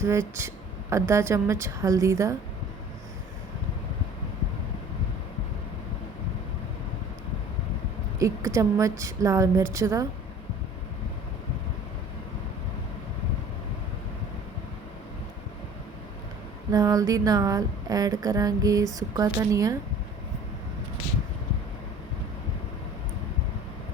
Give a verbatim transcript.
ਵਿੱਚ ਅੱਧਾ ਚਮਚ ਹਲਦੀ ਦਾ, ਇੱਕ ਚਮਚ ਲਾਲ ਮਿਰਚ ਦਾ, ਨਾਲ ਦੀ ਨਾਲ ਐਡ ਕਰਾਂਗੇ ਸੁੱਕਾ ਧਨੀਆ,